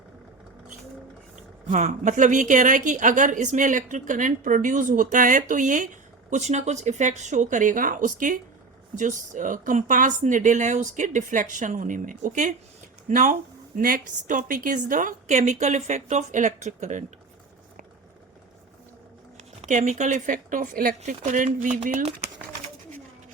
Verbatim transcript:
हाँ, मतलब ये कह रहा है कि अगर इसमें इलेक्ट्रिक करंट प्रोड्यूस होता है तो ये कुछ ना कुछ इफेक्ट शो करेगा उसके जो कंपास निडल है उसके डिफ्लेक्शन होने में. Okay, now next topic is the chemical effect of electric current. Chemical effect of electric current we will